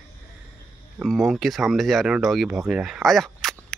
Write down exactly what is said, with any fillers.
मोंग के सामने से आ रहे हो, डॉगी भौंक नहीं रहा है, आजा